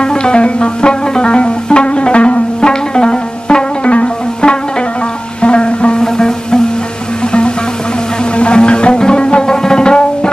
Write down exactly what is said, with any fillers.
(no speech)